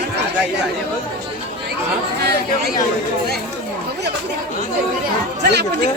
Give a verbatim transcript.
Salamat po.